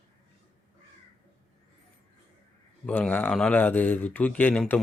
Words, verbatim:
பாருங்கள். அதனால் அது தூக்கியே நிமித்த